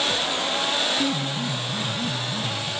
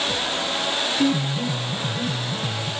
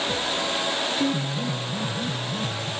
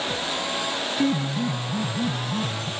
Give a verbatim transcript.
(no speech)